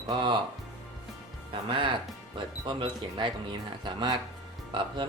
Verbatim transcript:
ก็สามารถเปิดเพิ่มลดเสียงได้ตรงนี้นะฮะสามารถปรับเพิ่ม